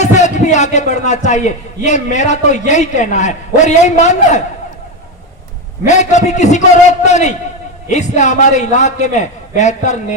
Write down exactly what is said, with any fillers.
कैसे भी आगे बढ़ना चाहिए, ये मेरा तो यही कहना है और यही मानना है। मैं कभी किसी को रोकता नहीं, इसलिए हमारे इलाके में बेहतर